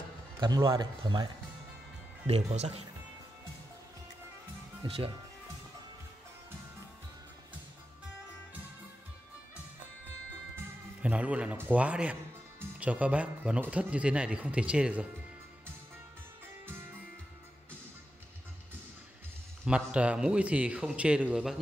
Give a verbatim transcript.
cắn loa đây thoải mái, đều có rắc, được chưa? Phải nói luôn là nó quá đẹp cho các bác, và nội thất như thế này thì không thể chê được rồi. Mặt uh, mũi thì không chê được rồi bác nhé.